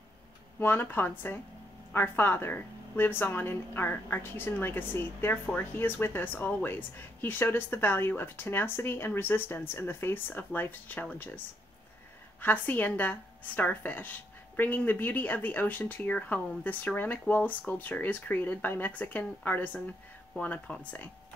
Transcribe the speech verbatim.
Juan Ponce, our Father, lives on in our artisan legacy. Therefore, he is with us always. He showed us the value of tenacity and resistance in the face of life's challenges. Hacienda Starfish, bringing the beauty of the ocean to your home. This ceramic wall sculpture is created by Mexican artisan Juan Ponce.